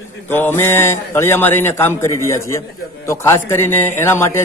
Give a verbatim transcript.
તો અમે તળિયામાં રહીને કામ કરી રહ્યા છીએ. તો ખાસ કરીને એના માટે